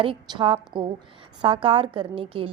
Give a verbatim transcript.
छाप को साकार करने के लिए